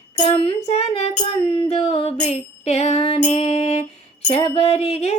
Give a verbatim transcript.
ಕಂಸನ ಕೊಂದು ಬಿಟ್ಟನೆ ಶಬರಿಗೆ